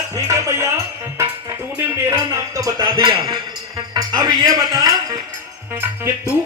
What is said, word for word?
ठीक है भैया, तूने मेरा नाम तो बता दिया, अब ये बता कि तू